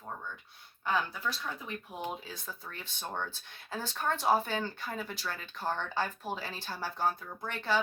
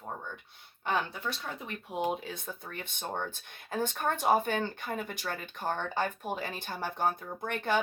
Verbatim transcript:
forward. Um, the first card that we pulled is the Three of Swords, and this card's often kind of a dreaded card. I've pulled anytime I've gone through a breakup.